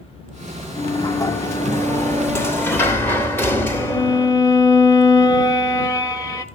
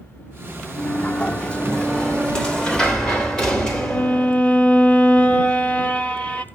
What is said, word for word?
(no speech)